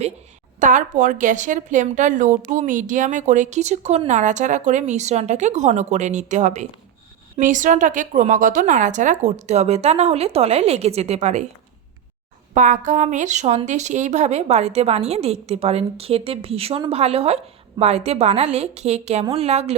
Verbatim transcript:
তারপর গ্যাসের ফ্লেমটা লো টু মিডিয়ামে করে কিছুক্ষণ নাড়াচাড়া করে মিশ্রণটাকে ঘন করে নিতে হবে। মিশ্রণটাকে ক্রমাগত নাড়াচাড়া করতে হবে, তা না হলে তলায় লেগে যেতে পারে। পাকা আমের সন্দেশ এইভাবে বাড়িতে বানিয়ে দেখতে পারেন, খেতে ভীষণ ভালো হয়। বাড়িতে বানালে খেয়ে কেমন লাগলো